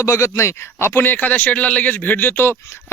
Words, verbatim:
बघत नाही. आपण एखाद्या शेडला लगेच भेट देतो,